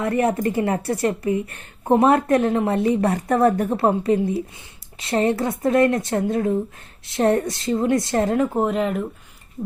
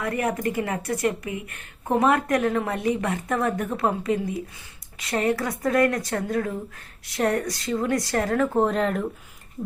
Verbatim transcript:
భార్య అతడికి నచ్చ చెప్పి కుమార్తెలను మళ్ళీ భర్త వద్దకు పంపింది. క్షయగ్రస్తుడైన చంద్రుడు శివుని శరణు కోరాడు.